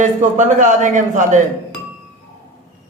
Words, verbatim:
इसके ऊपर लगा देंगे मसाले।